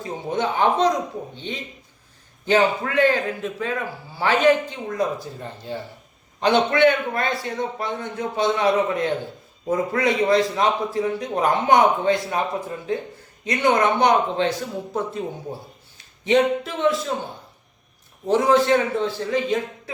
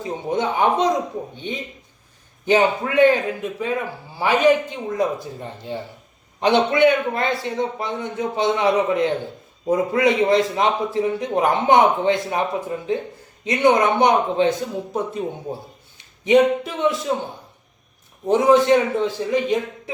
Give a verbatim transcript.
ஒன்பது அவர் போய் என் பிள்ளைய ரெண்டு பேரை மயக்கி உள்ள வச்சிருக்காங்க. அந்த பிள்ளைகளுக்கு வயசு ஏதோ பதினஞ்சோ பதினாறோ கிடையாது. ஒரு பிள்ளைக்கு வயசு நாற்பத்தி ரெண்டு, ஒரு அம்மாவுக்கு வயசு நாற்பத்தி ரெண்டு, இன்னொரு அம்மாவுக்கு வயசு முப்பத்தி ஒம்பது. எட்டு வருஷமா, ஒரு வருஷம் ரெண்டு வருஷம் இல்லை, எட்டு